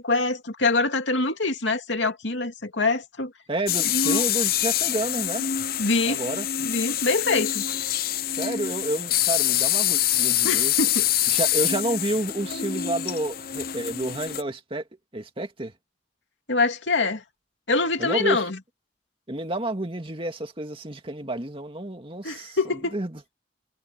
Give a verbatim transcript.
sequestro, porque agora tá tendo muito isso, né? Serial killer, sequestro. É, do, tem o do Jeffrey Dahmer, né? Vi, agora. vi, bem feito. Sério, eu, eu, cara, me dá uma agonia de ver. já, eu já não vi os, os filmes lá do, do Hannibal Specter. Eu acho que é. Eu não vi eu também, não. Vi. não. Me dá uma agonia de ver essas coisas assim de canibalismo. Eu não, não, meu Deus do